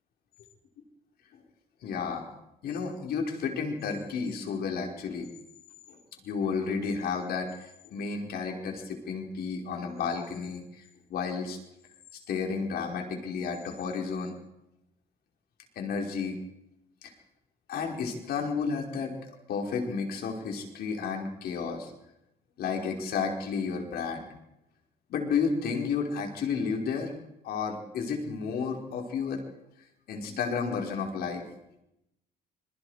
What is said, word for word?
Yeah, you know, you'd fit in Turkey so well actually. You already have that main character sipping tea on a balcony while s- staring dramatically at the horizon, energy. And Istanbul has that perfect mix of history and chaos, like exactly your brand. But do you think you'd actually live there? Or is it more of your Instagram version of life?